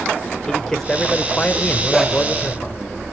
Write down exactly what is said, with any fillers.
He kissed everybody quietly and went on board with her.